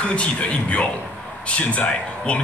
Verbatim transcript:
科技的应用。现在我们